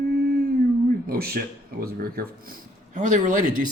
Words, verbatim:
Oh shit, I wasn't very careful. How are they related? Do you